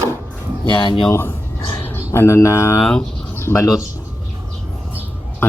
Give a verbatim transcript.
Yan yung ano ng balot.